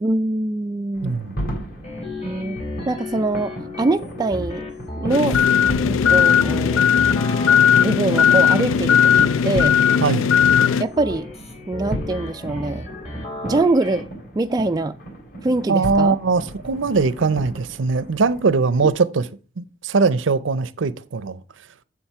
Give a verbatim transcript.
うーん。うん。なんかその亜熱帯の、えっと、部分をこう歩いてる時って、はい。やっぱり、なんて言うんでしょうね。ジャングルみたいな雰囲気ですか？ああ、そこまで行かないですね。ジャングルはもうちょっとさらに標高の低いところ。